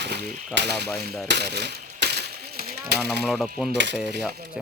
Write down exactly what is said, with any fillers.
காலா பாய் தான் இருக்காரு. நம்மளோட பூந்தோட்ட ஏரியா.